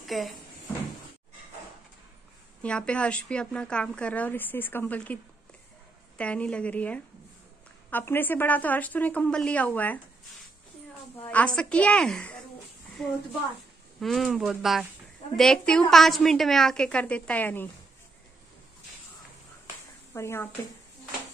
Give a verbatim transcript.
Okay, यहाँ पे हर्ष भी अपना काम कर रहा है और इससे इस कंबल की तय नहीं लग रही है। अपने से बड़ा तो हर्ष तूने कंबल लिया हुआ है, आज तक किया है बहुत बार। हम्म बहुत बार। देखती हूँ पांच मिनट में आके कर देता है या नहीं। और यहाँ पे